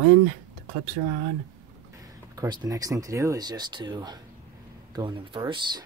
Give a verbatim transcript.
in, the clips are on. Of course, the next thing to do is just to go in the reverse.